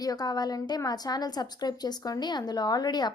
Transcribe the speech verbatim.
Video కావాలంటే మా channel subscribe చేసుకోండి. అందులో ఆల్రెడీ